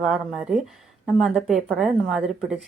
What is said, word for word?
வர மாதிரி நம்ம அந்த பேப்பரை இந்த மாதிரி பிடிச்சி